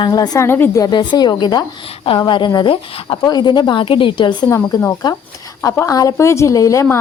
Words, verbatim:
പത്താം ക്ലാസ്സാണ് വിദ്യാഭ്യാസ യോഗ്യത വരുന്നത്. അപ്പോൾ ഇതിൻ്റെ ബാക്കി ഡീറ്റെയിൽസ് നമുക്ക് നോക്കാം. അപ്പോൾ ആലപ്പുഴ ജില്ലയിലെ